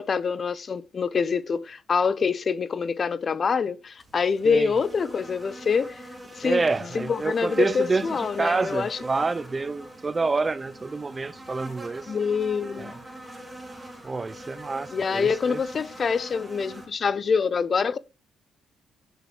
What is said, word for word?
confortável no assunto, no quesito, ah, ok, sei me comunicar no trabalho, aí vem Sim. outra coisa, você se, é, se envolver na vida pessoal, dentro de casa, né? Eu acho... claro, deu toda hora, né? Todo momento falando inglês. Sim. É. Pô, isso é massa. E aí é quando você fecha mesmo com chave de ouro. Agora